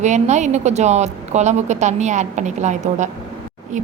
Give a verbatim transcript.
வேணும்னா இன்னும் கொஞ்சம் குழம்புக்கு தண்ணி ஆட் பண்ணிக்கலாம் இதோட.